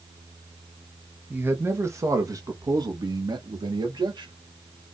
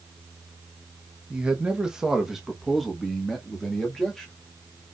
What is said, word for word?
He had never thought of his proposal being met with any objection.